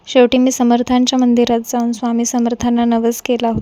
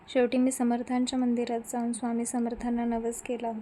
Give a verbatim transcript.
शेवटी मी समर्थांच्या मंदिरात जाऊन स्वामी समर्थांना नवस केला होता.